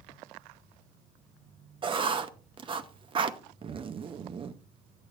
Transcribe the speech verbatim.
(no speech)